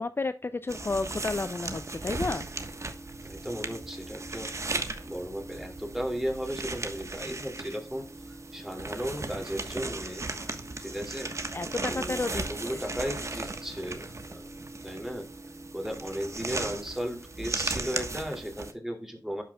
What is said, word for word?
মাপের একটা কিছু ঘোটা লাগানো হচ্ছে, তাই না? তো মনে হচ্ছে এটা একটা বড় মাপের, এতটাও ইয়ে হবে সেটা ভাবিনি। তাই ভাবছি এরকম সাধারণ কাজের জন্য, ঠিক আছে, এত টাকা কেন দিচ্ছে? ওগুলো টাকাই দিচ্ছে, তাই না? বোধহয় অনেক দিনের আনসলভড কেস ছিল এটা, সেখান থেকেও কিছু প্রমাণ